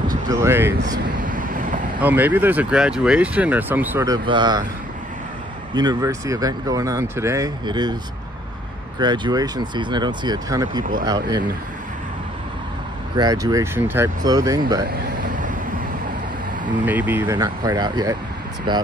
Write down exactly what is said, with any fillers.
Delays. Oh, maybe there's a graduation or some sort of uh, university event going on today. It is graduation season. I don't see a ton of people out in graduation type clothing, but maybe they're not quite out yet. It's about